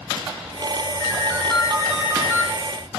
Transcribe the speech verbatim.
(no speech)